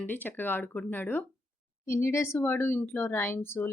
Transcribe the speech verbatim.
చక్కగా ఆడుకుంటున్నాడు. ఇన్ని డేస్ వాడు ఇంట్లో రైమ్స్